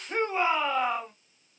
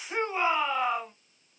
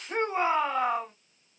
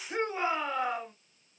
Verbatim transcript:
Two of